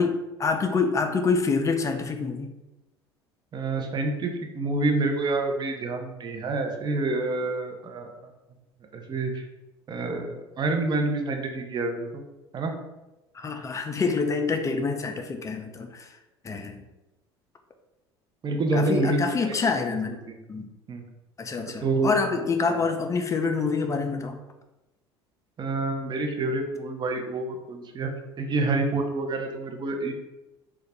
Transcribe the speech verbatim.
आपकी कोई आपकी कोई favourite scientific movie? Scientific movie मेरे को यार अभी ध्यान नहीं है ऐसे। अ, अ, ऐसे आयरन मैन भी साइंटिफिक ही है वैसे तो, है ना? हाँ हाँ देख लेते हैं, एंटरटेनमेंट साइंटिफिक है मतलब है। मेरे को ज्यादा काफी मूवीज काफी अच्छा है आयरन मैन। होती हैं। हम्म, अच्छा अच्छा, तो और आप एक आप और अपनी फेवरेट मूवी के बारे में बताओ। अ, मेरी फेवरेट मूवी भाई और कौन सी है? एक ये हैरी पॉटर वगैरह तो मेरे को